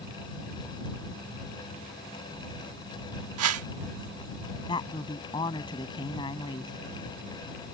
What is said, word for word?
That will be honor to the canine race.